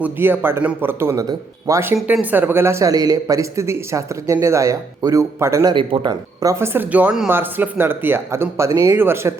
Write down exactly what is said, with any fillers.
പുതിയ പഠനം പുറത്തു വന്നത് വാഷിംഗ്ടൺ സർവകലാശാലയിലെ പരിസ്ഥിതി ശാസ്ത്രജ്ഞൻ്റെതായ ഒരു പഠന റിപ്പോർട്ടാണ്. പ്രൊഫസർ ജോൺ മാർസ്ലഫ് നടത്തിയ അതും പതിനേഴ് വർഷത്തെ